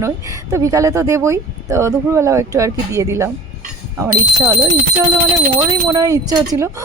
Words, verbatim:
নই, তো বিকালে তো দেবই, তো দুপুরবেলাও একটু আর কি দিয়ে দিলাম। আমার ইচ্ছা হলো ইচ্ছা হলো মানে মোরই মনে হয় ইচ্ছা হচ্ছিলো